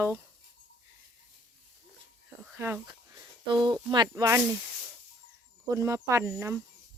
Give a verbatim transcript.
ขาวๆโตหมัดวันนี่คนมาปั่นน้